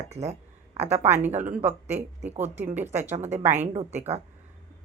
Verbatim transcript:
घातलं आहे. आता पाणी घालून बघते ती कोथिंबीर त्याच्यामध्ये बाइंड होते का.